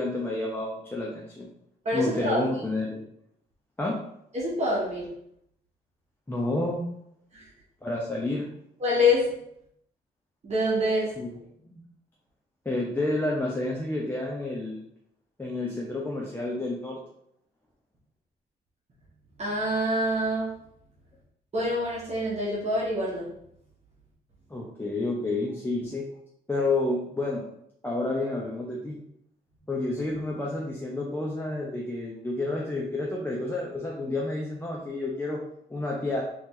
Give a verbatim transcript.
Tanto me ha llamado mucho la atención. Pero Me es gustaría como Powerade. tener. ¿Ah? Es un Powerade. No, para salir. ¿Cuál es? ¿De dónde es? Es del almacén ese que queda en el, en el centro comercial del norte. Ah, bueno, bueno, está bien, entonces yo puedo averiguarlo. Ok, ok, sí, sí. Pero bueno, ahora bien, hablemos de ti. Porque yo sé que tú me pasas diciendo cosas de que yo quiero esto, yo quiero esto, pero hay cosas, o sea, tú un día me dices, no, es que yo quiero una tía